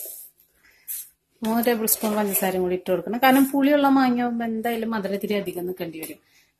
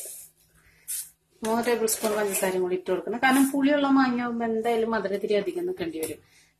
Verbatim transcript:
മൂന്ന് table spoon പഞ്ചസാരയും കൂടി ഇട്ട് കൊടുക്കണം. കാരണം പുളിയുള്ള മാങ്ങയാകുമ്പോൾ എന്തായാലും മധുരത്തിരി അധികം നിൽക്കേണ്ടി വരും.